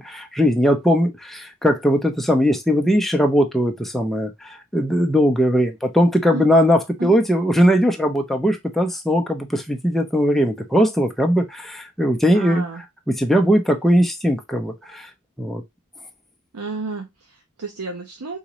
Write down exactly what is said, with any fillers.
жизни. Я вот помню, как-то вот это самое, если ты вот ищешь работу, это самое, долгое время, потом ты как бы на, на автопилоте уже найдешь работу, а будешь пытаться снова как бы посвятить этому время. Ты просто вот как бы, у тебя, у тебя будет такой инстинкт как бы. Вот. Ага. То есть я начну